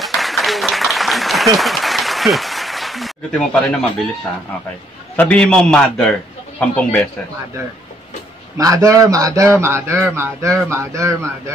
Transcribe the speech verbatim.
Guti mo pa rin na mabilis ha. Okay. Sabihin mo mother. Sampung beses. Mother. Mother, mother, mother, mother, mother, mother.